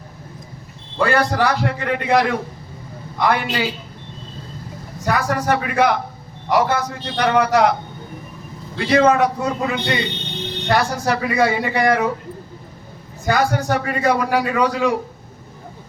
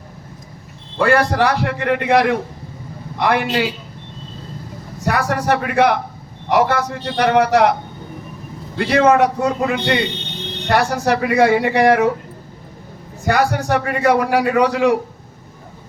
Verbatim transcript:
YS Rajasekhara Reddy గారు ఆయన్ని శాసనసభ్యుడిగా అవకాశం ఇచ్చిన తర్వాత విజయవాడ తూర్పు నుంచి శాసనసభ్యుడిగా ఎన్నికయ్యారు. శాసనసభ్యుడిగా ఉన్నన్ని రోజులు